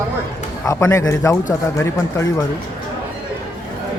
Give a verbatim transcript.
आपण घरी जाऊच आता, घरी पण तळी भरू.